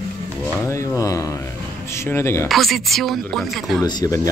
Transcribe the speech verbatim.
Wai, wai. Schöne Dinge. Position ungenau. Ganz cool ist hier, wenn